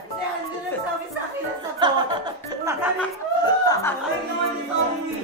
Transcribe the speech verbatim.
Kasi ano na sabi sa akin na sa phone. Huwag kami. Huwag naman ito.